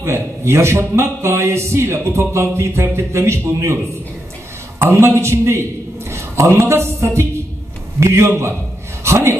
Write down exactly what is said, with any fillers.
ve yaşatmak gayesiyle bu toplantıyı tertiplemiş bulunuyoruz. Anmak için değil. Anmada statik bir yön var. Hani